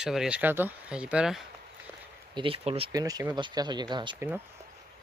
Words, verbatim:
Ξεβρίες κάτω, εκεί πέρα, γιατί έχει πολλούς σπίνους και μην πας πιάσω και κανένα σπίνο.